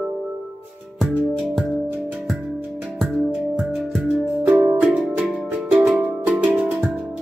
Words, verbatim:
(no speech)